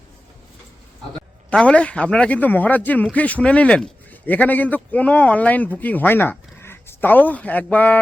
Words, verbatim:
তাহলে আপনারা কিন্তু মহারাজজির মুখেই শুনে নিলেন, এখানে কিন্তু কোনো অনলাইন বুকিং হয় না। তাও একবার